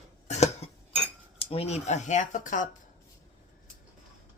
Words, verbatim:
We need a half a cup